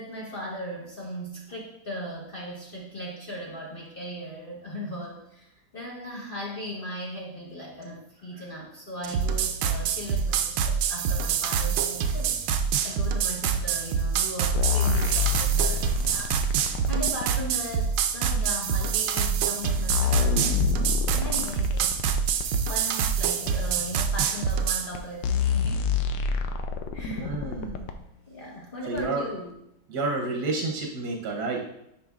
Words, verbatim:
With my father, some strict, uh, kind of strict lecture about my career and all, then I'll be, my head will be like kind of heating up. So I would uh, chill with my sister after my father's lecture. I go to my sister, you know, do a and apart from that, then yeah, I'll be down with my sister. Many, many things. Almost like, uh, you know, passing up one of it. Mm. Yeah. What So about you're you? you're a relationship maker, right?